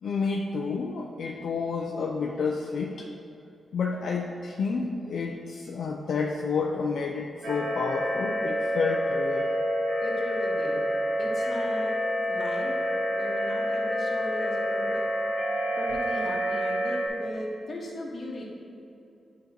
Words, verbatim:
Me too. It was a bittersweet, but I think it's uh, that's what made it so powerful. It felt real. It really did. It's not like or not every story has a perfect perfectly happy ending, but there's still beauty.